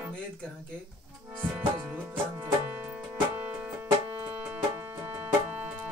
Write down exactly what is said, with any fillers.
उम्मीद करा कि सुनिए जरूर पसंद करेंगे।